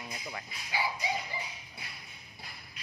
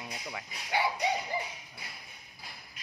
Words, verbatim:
nha các bạn.